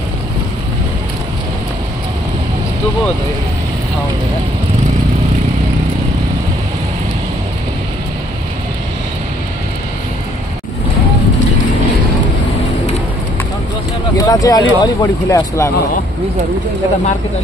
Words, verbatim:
ストボードより顔でね。ये चाहिँ अलि अलि बढी खुला जस्तो लाग्यो।